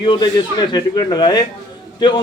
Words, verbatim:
ਉਹਦੇ ਜਿਸ ਨੇ ਸਰਟੀਫਿਕੇਟ ਲਗਾਏ ਤੇ